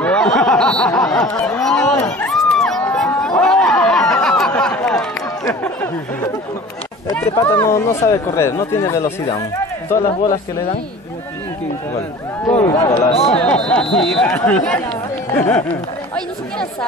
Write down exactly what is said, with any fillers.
Este pata no, no sabe correr, no tiene velocidad. Todas las bolas que le dan, gol. Golazo. Oye, ni siquiera sabe.